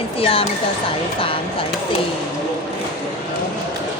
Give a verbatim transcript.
เซียมันจะใสสามใสสี่